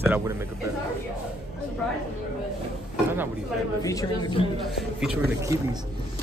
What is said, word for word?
Said I wouldn't make a bet. That's not what he said. Featuring the Keebies. Featuring the Keebies.